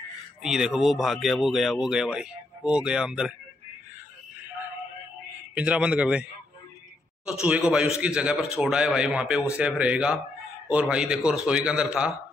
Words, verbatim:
ये देखो वो भाग गया, वो गया वो गया भाई, वो गया अंदर। पिंजरा बंद कर दे। तो चूहे को भाई उसकी जगह पर छोड़ा है भाई, वहाँ पे वो सेफ रहेगा। और भाई देखो रसोई के अंदर था,